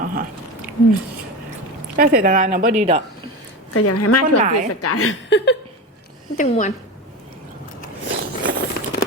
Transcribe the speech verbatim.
อ๋อค่ะก็เสร็จงานเนาะบ่ดีดอกก็อยากให้มากช่วงเทศกาลจังมวน